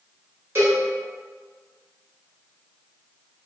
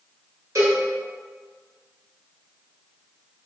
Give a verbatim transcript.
(no speech)